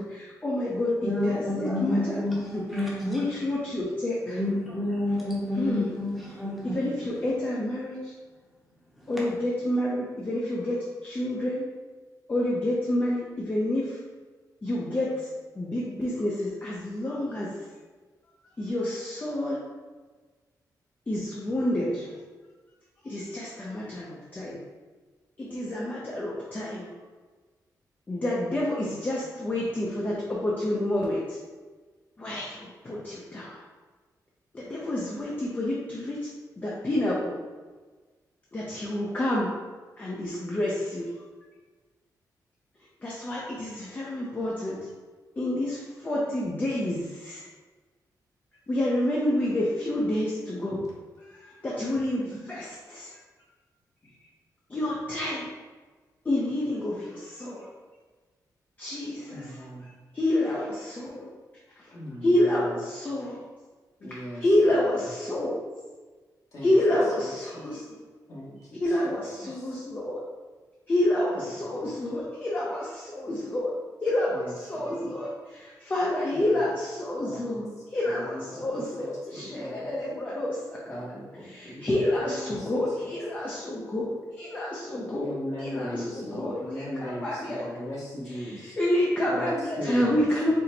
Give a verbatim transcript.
Oh my God, it doesn't matter which route you take. Mm. Even if you enter a marriage, or you get married, even if you get children, or you get money, even if you get big businesses, as long as your soul is wounded, it is just a matter of time. It is a matter of time. The devil is just waiting for that opportune moment where he will put you down. The devil is waiting for you to reach the pinnacle that he will come and disgrace you. That's why it is very important in these forty days, we are remaining with a few days to go, that you will invest your time in healing of your soul. Jesus, heal our soul. Heal our souls. Heal our souls. Heal our souls. Heal our souls, Lord. Heal our souls, Lord. Heal our souls, Lord. Heal our souls, Lord. Father, heal our souls, Lord. Heal our souls, Lord. Heal us to God. Heal us to God. Heal us to God. Heal us to God. We come